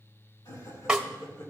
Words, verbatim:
(no speech)